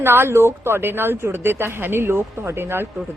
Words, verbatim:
ਨਾਲ ਲੋਕ ਤੁਹਾਡੇ ਨਾਲ ਜੁੜਦੇ ਤਾਂ ਹੈ ਨਹੀਂ, ਲੋਕ ਤੁਹਾਡੇ ਨਾਲ ਟੁੱਟਦੇ